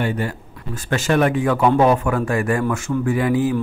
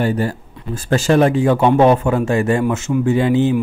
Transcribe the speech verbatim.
ಇದೆ ಸ್ಪೆಷಲ್ ಆಗಿ ಈಗ ಕಾಂಬೋ ಆಫರ್ ಅಂತ ಇದೆ ಮಶ್ರೂಮ್ ಬಿರಿಯಾನಿ